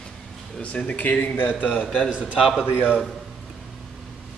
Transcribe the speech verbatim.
It was indicating that uh, that is the top of the uh,